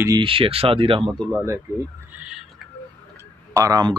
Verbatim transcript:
जी शेख सादी रहमतुल्लाह अलैह के आराम